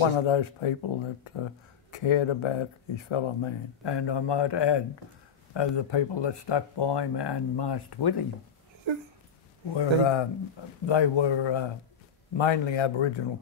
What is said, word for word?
One of those people that uh, cared about his fellow man. And I might add, uh, the people that stuck by him and marched with him were, um, they were uh, mainly Aboriginal.